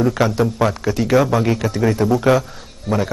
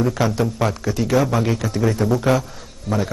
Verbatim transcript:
mendudukan tempat ketiga bagi kategori terbuka, manakala